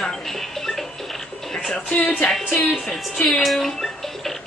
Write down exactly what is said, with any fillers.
Exhale two, tack two, defense two.